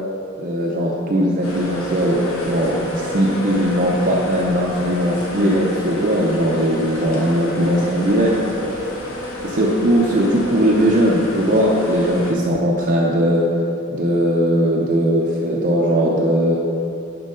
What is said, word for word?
euh, genre tous les influenceurs, genre si ils n'ont pas un influence direct sur toi, genre une influence indirecte. Surtout, surtout pour les jeunes, tu vois, les jeunes qui sont en train de, de, de, de, genre de